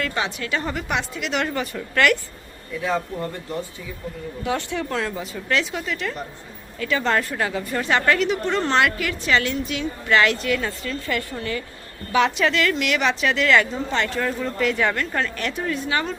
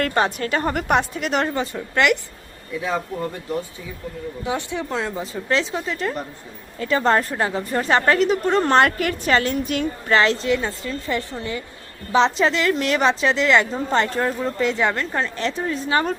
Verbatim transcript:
পাচ্ছেন। এটা হবে পাঁচ থেকে দশ বছর। প্রাইস এটা আপু হবে দশ থেকে পনেরো বছর। দশ থেকে পনেরো বছর। প্রাইস কত এটা? এটা বারোশো টাকা। আপনারা কিন্তু পুরো মার্কেট চ্যালেঞ্জিং প্রাইজে নাসরিন ফ্যাশনের বাচ্চাদের, মেয়ে বাচ্চাদের একদম পার্টি ওয়্যারগুলো পেয়ে যাবেন, কারণ এত রিজনেবল